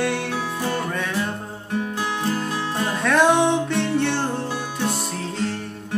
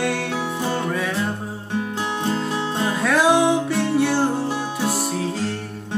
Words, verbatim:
forever, helping you to see